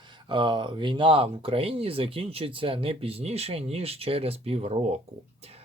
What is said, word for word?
війна в Україні закінчиться не пізніше, ніж через півроку.